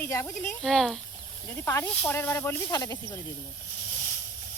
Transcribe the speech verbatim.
যা বুঝলি? হ্যাঁ, যদি পারিস পরের বারে বলবি, তাহলে বেশি করে দিয়ে দেবো।